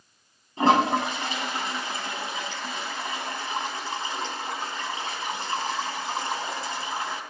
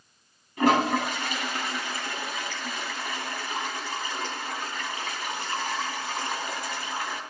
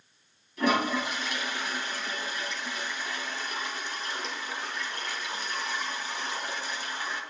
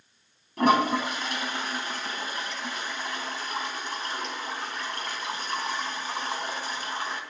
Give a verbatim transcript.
(no speech)